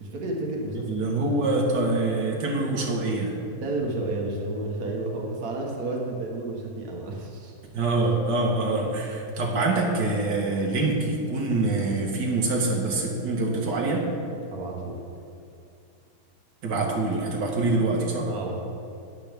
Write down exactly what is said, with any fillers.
مش فاكر الفكره المسلسل اللي ده. هو ط- كامل وشوقية. تامر وشوقية، مش هو مش ايوه هو، بس على نفس الوزن تيمور وشفيقة معلش. اه اه اه. طب عندك آه، لينك يكون آه، فيه مسلسل بس تكون جودته عالية؟ هبعتهولك. ابعتهولي، هتبعتهولي دلوقتي صح؟ اه.